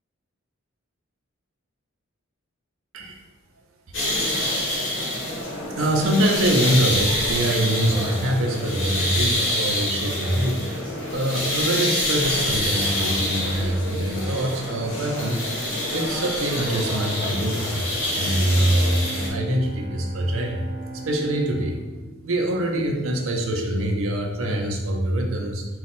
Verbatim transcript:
Uh, sometimes they wonder, A I rules our habits, but when they do follow shape behavior. Uh, the very first thoughts of weapons, it's certainly not designed by and uh, identity is fragile, especially today. We are already influenced by social media, trends, algorithms,